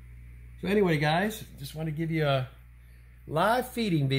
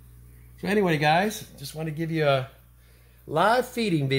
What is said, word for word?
So anyway, guys, just want to give you a live feeding video.